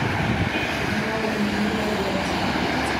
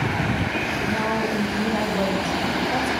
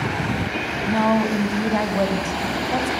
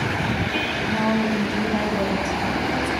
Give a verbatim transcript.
Now we have